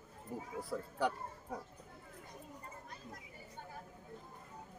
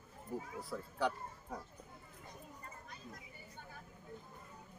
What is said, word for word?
বুক ও sorry কাট হ্যাঁ